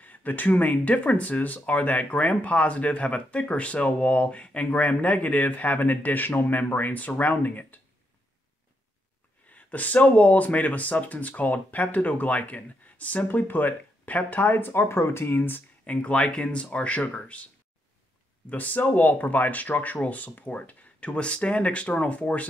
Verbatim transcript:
The two main differences are that gram-positive have a thicker cell wall and gram-negative have an additional membrane surrounding it. The cell wall is made of a substance called peptidoglycan. Simply put, peptides are proteins and glycans are sugars. The cell wall provides structural support to withstand external forces